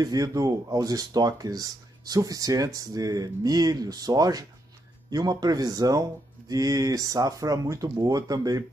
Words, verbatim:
devido aos estoques suficientes de milho, soja e uma previsão de safra muito boa também